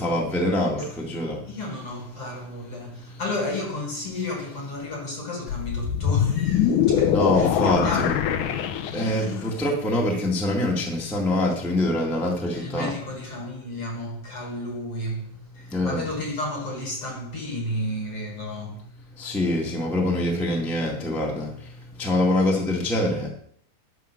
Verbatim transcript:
Stava avvelenato porco Giuda. Io non ho parole. Allora io consiglio che quando arriva questo caso cambi dottore. Cioè, no, infatti. Eh, purtroppo no, perché in zona mia non ce ne stanno altri, quindi dovrei andare in un'altra città. Il medico di famiglia, mocca a lui. Eh. Ma vedo che gli vanno con gli stampini, vedo. Sì, sì, ma proprio non gli frega niente, guarda. Facciamo dopo una cosa del genere.